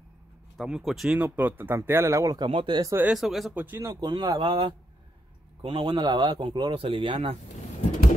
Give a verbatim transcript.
Está muy cochino, pero tanteale el agua a los camotes. Eso, eso, eso cochino con una lavada, con una buena lavada con cloro se liviana.